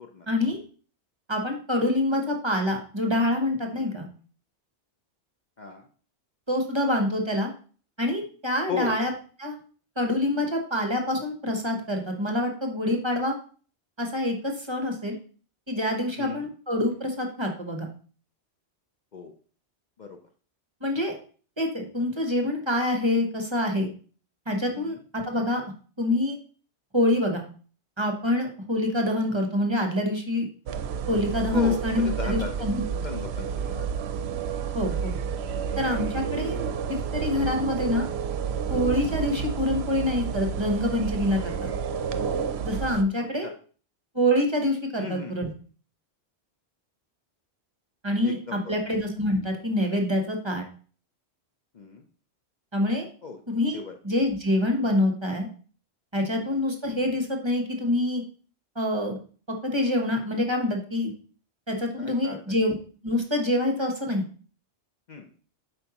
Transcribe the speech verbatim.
पूर्ण. आणि आपण कडुलिंबाचा पाला, जो डहाळा म्हणतात नाही का, हां. तो सुद्धा बांधतो त्याला आणि त्या हो. डहाळ्या त्या कडुलिंबाच्या पाल्यापासून प्रसाद करतात. मला वाटतं गुढीपाडवा असा एकच सण असेल, की ज्या दिवशी हं. आपण कडू प्रसाद खातो बघा. हो. बरोबर. म्हणजे तेच आहे, तुमचं जेवण काय आहे, कसं आहे, ह्याच्यातून आता बघा तुम्ही होळी बघा, आपण होलिका दहन करतो म्हणजे आदल्या दिवशी होलिका हो. दहन असतं आणि दुसऱ्या दिवशी दहन रंगपंचमी. रंगपंचमी. हो, हो. तर आमच्याकडे कितीतरी घरांमध्ये ना, होळीच्या दिवशी पुरणपोळी नाही करत, रंगपंचमीला करतात. जसं आमच्याकडे अच्छा. होळीच्या दिवशी हं, करतात हं. पुरण आणि एकदम आपल्याकडे बरोबर. जसं म्हणतात, की नैवेद्याचं ताट. हं. त्यामुळे हो. तुम्ही जेवण. जे जेवण बनवताय, ह्याच्यातून नुसतं हे दिसत नाही, की तुम्ही अ, फक्त ते जेवणा म्हणजे काय म्हणतात, की त्याच्यातून काय तुम्ही खात आहे? जेव नुसतं जेवायचं असं नाही. हं.